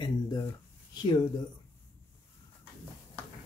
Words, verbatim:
and uh, here the